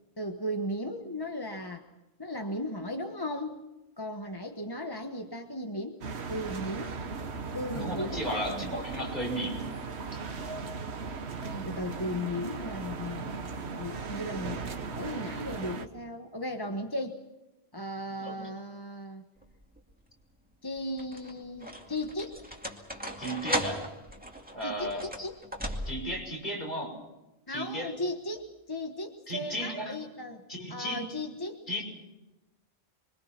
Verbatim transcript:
Từ cười mỉm nó là nó là mỉm hỏi đúng không? Còn hồi nãy chị nói là cái gì ta? Cái gì mỉm? Cười mỉm. Chị bảo là chị bảo em là cười mỉm. Từ cười mỉm như là mình ngã được sao? Ok rồi, Nguyễn Chi. À, chi chi chít. Chi tiết à? À, chi tiết chi tiết đúng không? Chi tiết. Chi chít chi chít chi chít chi chít chi chít